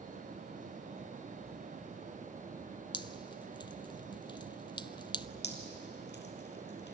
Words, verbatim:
(no speech)